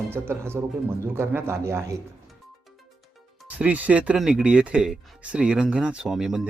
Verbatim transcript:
पंच्याहत्तर हजार रुपये मंजूर करण्यात आले आहेत. श्री क्षेत्र निगडी येथे श्री रंगनाथ स्वामी मंदिर